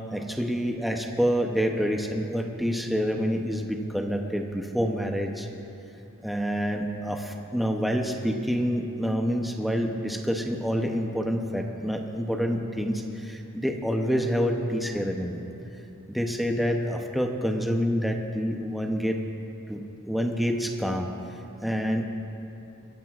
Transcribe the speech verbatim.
Actually, as per their tradition, a tea ceremony is being conducted before marriage, and af- now while speaking, now means while discussing all the important fact, now, important things, they always have a tea ceremony. They say that after consuming that tea, one get to, one gets calm, and